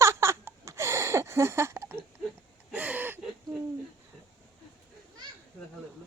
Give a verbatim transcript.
(no speech)